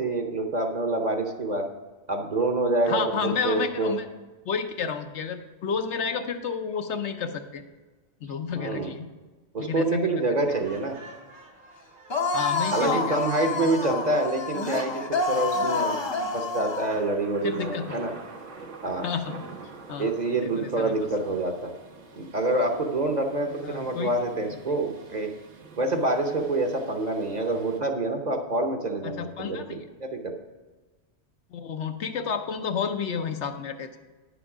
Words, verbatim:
एक लोग आपने बोला बारिश की बात, अब ड्रोन हो जाएगा हाँ तो हाँ मैं मैं, तो मैं वही कह रहा हूँ कि अगर क्लोज में रहेगा फिर तो वो सब नहीं कर सकते ड्रोन वगैरह के लिए, लेकिन उसको ऐसा लेकिन जगह चाहिए ना। हाँ मैं हालांकि इसीलिए कम हाइट में भी चलता है, लेकिन क्या है कि फिर थोड़ा उसमें फंस जाता है लड़ी वड़ी फिर में, दिक्कत है ना। हाँ हाँ हाँ हाँ, ये ये फिर थोड़ा परेशानी हो दिक्कत हो सकती जाता है। अगर आपको ड्रोन रखना है तो फिर हम है वही। हटवा देते हैं इसको। ए, वैसे बारिश में कोई ऐसा पंगा नहीं है, अगर होता भी है ना तो आप हॉल में चले जा अच्छा सकते हैं पंगा बिल्कुल, नहीं है। क्या दिक्कत है। ओह ठीक है, तो आपको मतलब हॉल भी है वहीं साथ में अटैच।